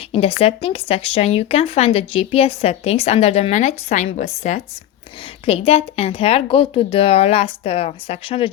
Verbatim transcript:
In the Settings section, you can find the G P S settings under the Manage Symbol Sets. Click that and here go to the last uh, section, the